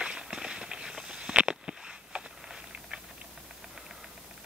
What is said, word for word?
(no speech)